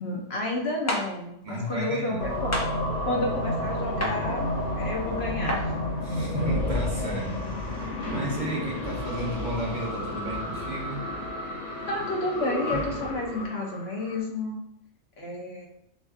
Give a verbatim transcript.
Hum, ainda não, mas Não, quando eu ainda jogar, não. quando quando eu começar a jogar, eh, eu vou ganhar. Tá certo. Mas e aí, o que que tá fazendo de bom da vida? Tá tudo bem contigo? Tá tudo bem, eu tô só mais em casa mesmo, eh